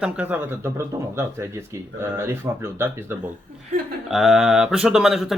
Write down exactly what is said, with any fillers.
Там казав, это Добродомов, да, це дитячий, рифмоплют, да, піздобол. Прийшов до мене вже